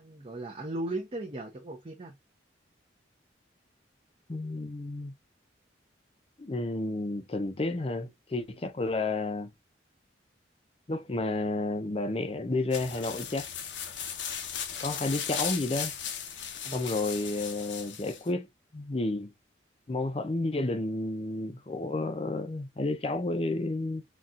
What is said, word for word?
Anh, gọi là, anh lưu luyến tới bây giờ trong bộ phim đó anh? Ừm, ừm, tình tiết hả? Thì chắc là lúc mà bà mẹ đi ra Hà Nội chắc có hai đứa cháu gì đó, xong rồi ờ, giải quyết gì mâu thuẫn gia đình của hai đứa cháu với